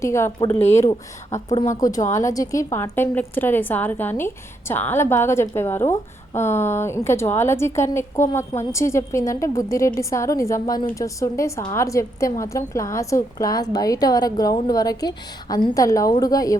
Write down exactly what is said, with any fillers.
పూర్తిగా అప్పుడు లేరు. అప్పుడు మాకు జువాలజీకి పార్ట్ టైం లెక్చరర్ సార్ కానీ చాలా బాగా చెప్పేవారు. ఇంకా జువాలజీ కన్నా ఎక్కువ మాకు మంచిగా చెప్పిందంటే బుద్ధిరెడ్డి సారు నిజామాబాద్ నుంచి వస్తుండే సార్ చెప్తే మాత్రం క్లాసు క్లాస్ బయట వరకు గ్రౌండ్ వరకు అంత లౌడ్గా